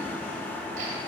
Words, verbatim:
(no speech)